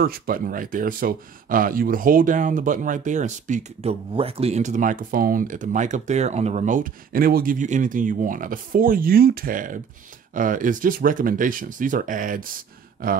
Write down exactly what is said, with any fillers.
search button right there. So uh, you would hold down the button right there and speak directly into the microphone at the mic up there on the remote, and it will give you anything you want. Now, the For You tab uh, is just recommendations. These are ads. Uh,